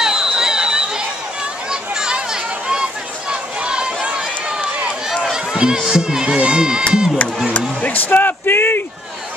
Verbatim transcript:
The second ball made, two-yard gain. Big stop, D!